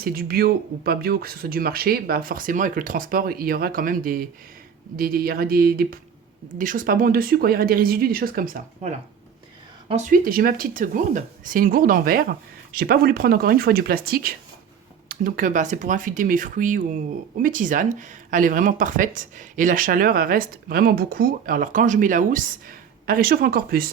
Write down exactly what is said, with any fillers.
c'est du bio ou pas bio, que ce soit du marché, bah forcément avec le transport, il y aura quand même des, des, des, il y aura des, des, des choses pas bonnes dessus, quoi. Il y aura des résidus, des choses comme ça. Voilà. Ensuite, j'ai ma petite gourde. C'est une gourde en verre. J'ai pas voulu prendre encore une fois du plastique. Donc, euh, bah, c'est pour infuser mes fruits ou, ou mes tisanes. Elle est vraiment parfaite. Et la chaleur, elle reste vraiment beaucoup. Alors, quand je mets la housse, elle réchauffe encore plus.